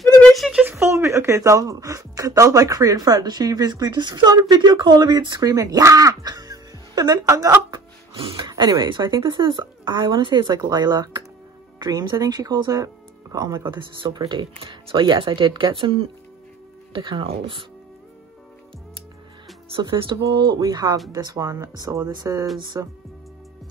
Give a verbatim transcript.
the way she just followed me. Okay, so that was my Korean friend. She basically just started video calling me and screaming, yeah, and then hung up. Anyway, so I think this is, I want to say it's like Lilac Dreams, I think she calls it. But oh my god, this is so pretty. So yes, I did get some decals. So first of all, we have this one. So this is